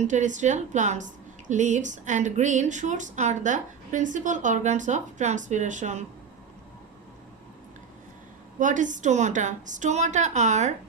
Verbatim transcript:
Terrestrial plants. Leaves and green shoots are the principal organs of transpiration. What is stomata? Stomata are